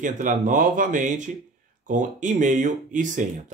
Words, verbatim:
que entrar novamente com e-mail e senha.